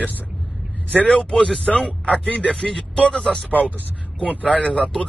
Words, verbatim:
Serei oposição a quem defende todas as pautas contrárias a todas